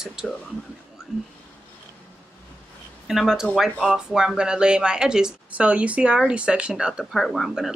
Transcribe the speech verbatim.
to alignment one. And I'm about to wipe off where I'm gonna lay my edges. So you see I already sectioned out the part where I'm gonna